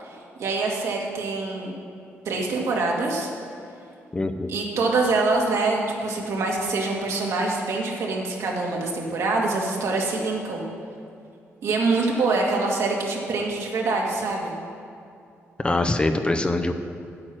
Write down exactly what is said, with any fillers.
E aí a série tem três temporadas. Uhum. E todas elas, né, tipo assim, por mais que sejam personagens bem diferentes em cada uma das temporadas, as histórias se linkam. E é muito boa, é aquela série que te prende de verdade, sabe? Ah, sei, tô precisando de um.